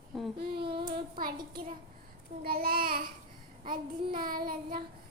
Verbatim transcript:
படிக்கிறாங்கள, அதனால தான்